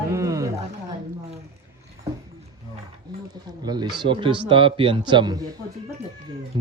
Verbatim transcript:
Hmm. Lali so Krista pian cham